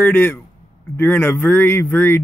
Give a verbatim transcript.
it during a very, very